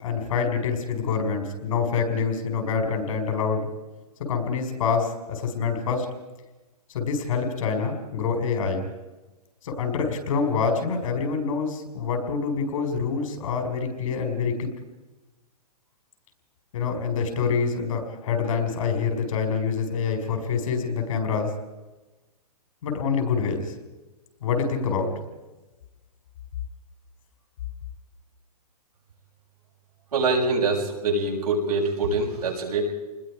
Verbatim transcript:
and file details with governments. No fake news, you know, bad content allowed. So companies pass assessment first. So this helps China grow A I. So under a strong watch, you know, everyone knows what to do because rules are very clear and very quick. You know, in the stories, in the headlines, I hear the China uses A I for faces in the cameras, but only good ways. What do you think about? Well, I think that's very good way to put in. That's a great